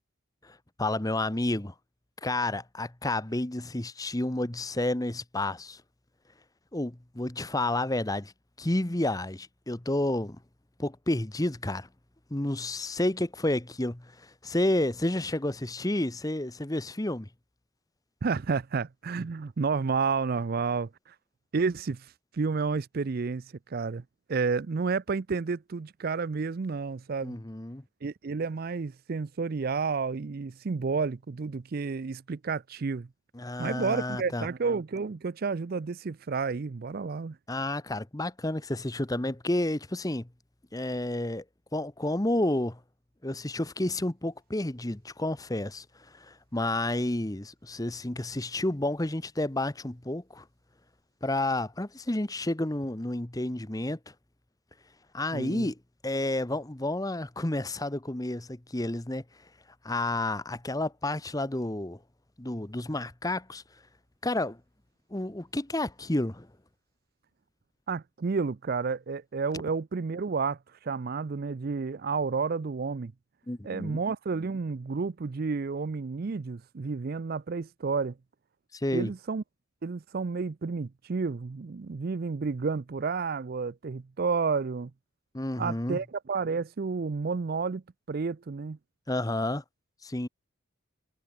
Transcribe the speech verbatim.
Fala, meu amigo. Cara, acabei de assistir uma Odisseia no Espaço. Ou, vou te falar a verdade, que viagem. Eu tô um pouco perdido, cara. Não sei o que que foi aquilo. Você já chegou a assistir? Você viu esse filme? Normal, normal. Esse filme é uma experiência, cara. É, não é para entender tudo de cara mesmo, não, sabe? Uhum. E- Ele é mais sensorial e simbólico do, do que explicativo. Mas bora Ah, conversar tá. que eu, que eu, que eu te ajudo a decifrar aí. Bora lá, ué. Ah, cara, que bacana que você assistiu também, porque, tipo assim, é, co- como eu assisti, eu fiquei assim um pouco perdido, te confesso. Mas você assim que assistiu, bom que a gente debate um pouco pra, pra ver se a gente chega no, no entendimento. Sim. Aí, é, vamos, vamos lá começar do começo aqui, eles, né? A, aquela parte lá do, do, dos macacos. Cara, o, o que que é aquilo? Aquilo, cara, é, é, o, é o primeiro ato chamado, né, de A Aurora do Homem. É, Uhum. mostra ali um grupo de hominídeos vivendo na pré-história. Sei. Eles são, eles são meio primitivos, vivem brigando por água, território, até Uhum. que aparece o monólito preto, né? Aham. Sim.